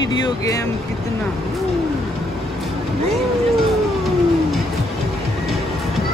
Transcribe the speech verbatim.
video game कितना